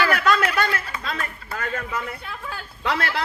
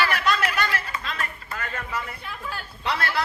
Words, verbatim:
Bame, bame, bame, bame. Bame, bame. Bame, bame.